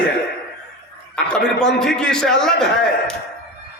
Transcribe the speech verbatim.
कबीरपंथी की इसे अलग है।